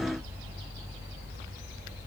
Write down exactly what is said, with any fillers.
(no speech)